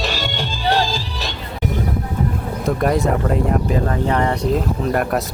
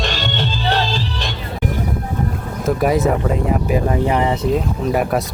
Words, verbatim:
તો ગાઈઝ આપણે અહીંયા પહેલાં અહીંયા આવ્યા છીએ ઊંડા કાશ્મીર